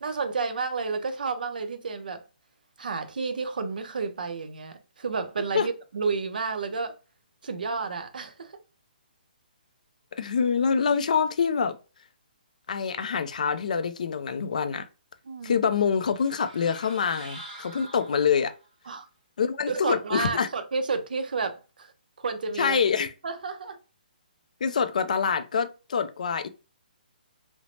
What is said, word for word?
น่าสนใจมากเลย แล้วก็ชอบมากเลยที่เจนแบบหาที่ที่คนไม่เคยไป อย่างเงี้ย คือแบบเป็นอะไรที่แบบลุยมาก แล้วก็สุดยอดอะ คือ เรา เราชอบที่แบบ ไอ้อาหารเช้าที่เราได้กินตรงนั้นทุกวันน่ะ อืคือม ประมงเขาเพิ่งขับเรือเข้ามาไง เขาเพิ่งตกมาเลยอะ อ้อ แล้วมันคือสด มสดมาาก สดที่สุดที่คือแบบ ค ควรจะมใชี ่ คือสดกว่าตลาด ก็สดกว่าอีก